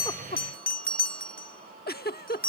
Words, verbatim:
(no speech)